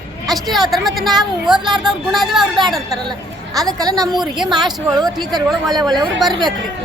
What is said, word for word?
ಅಷ್ಟೇ ಹೇಳ್ತಾರೆ. ಮತ್ತು ನಾವು ಓದ್ಲಾರ್ದವ್ರು ಗುಣ ಅದೀವಿ ಅವ್ರು ಬೇಡ ಅಂತಾರಲ್ಲ. ಅದಕ್ಕೆಲ್ಲ ನಮ್ಮೂರಿಗೆ ಮಾಸ್ಟ್ರುಗಳು ಟೀಚರ್ಗಳು ಒಳ್ಳೆ ಒಳ್ಳೆಯವ್ರು ಬರಬೇಕು ರೀ.